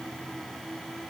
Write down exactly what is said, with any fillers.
(no speech)